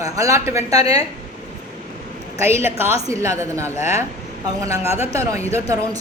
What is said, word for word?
alert வெண்டாரு கையில் காசு இல்லாததுனால அவங்க நாங்கள் அதை தரோம் இதை தரோன்னு